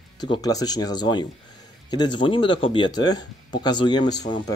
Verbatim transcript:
tylko klasycznie zadzwonił. Kiedy dzwonimy do kobiety, pokazujemy swoją